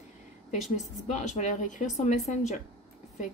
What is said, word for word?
Fait que je me suis dit, bon, je vais leur écrire sur Messenger. Fait